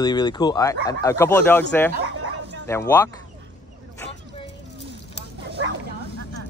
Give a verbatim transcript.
Really, really cool. All right, a couple of dogs there. Then walk.